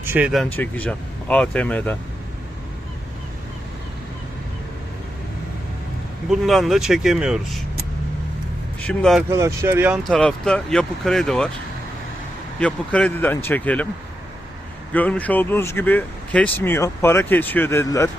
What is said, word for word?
şeyden çekeceğim. A T M'den. Bundan da çekemiyoruz. Şimdi arkadaşlar yan tarafta Yapı Kredi var. Yapı Kredi'den çekelim. Görmüş olduğunuz gibi kesmiyor, para kesiyor dediler.